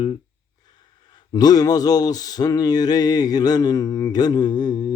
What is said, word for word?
Duymaz olsun yüreğilerin gönül.